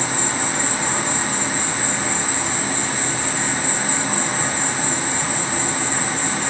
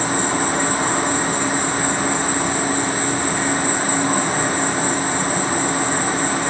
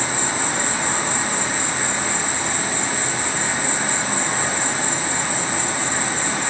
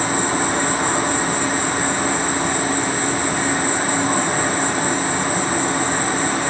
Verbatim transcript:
(no speech)